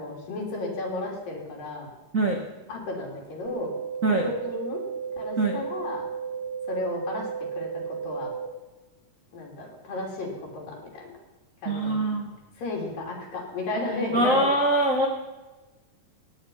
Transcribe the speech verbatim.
秘密めちゃ漏らしてるから悪なんだけど、はい、国民からしたら、はい、それをばらしてくれたことはなんだろう、正しいことだみたいな感じ、正義か悪かみたいな。